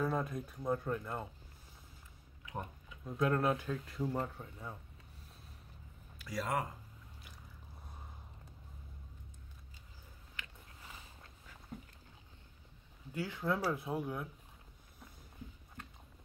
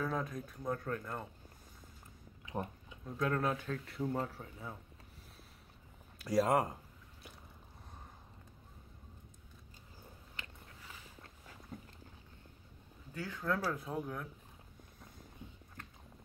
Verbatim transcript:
Better not take too much right now. Huh? We better not take too much right now. Yeah. These shrimp are so good.